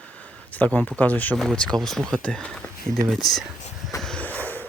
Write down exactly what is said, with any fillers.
Це так вам показую, що було цікаво слухати і дивитися.